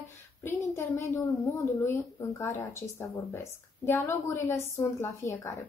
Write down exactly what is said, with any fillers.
prin intermediul modului în care acestea vorbesc. Dialogurile sunt la fiecare